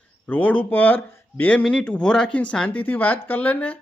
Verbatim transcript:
Road ઉપર બે minute ઊભો રાખીને શાંતિથી વાત કરી લે ને.